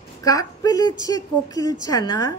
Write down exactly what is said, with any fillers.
কাক পেলেছে কোকিল ছানা,